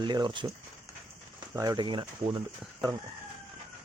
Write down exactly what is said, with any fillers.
പള്ളികൾ കുറച്ച് താഴോട്ടേക്ക് ഇങ്ങനെ പോകുന്നുണ്ട്. ഇറങ്ങും